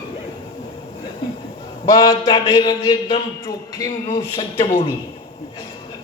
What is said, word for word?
બધા બેરંગ એકદમ ચોખ્ખી સત્ય બોલું.